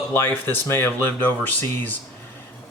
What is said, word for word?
life this may have lived overseas